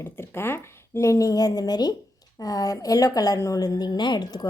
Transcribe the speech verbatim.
எடுத்திருக்கேன். இல்லை நீங்கள் இந்தமாரி எல்லோ கலர் நூல் இருந்திங்கன்னா எடுத்துக்கோ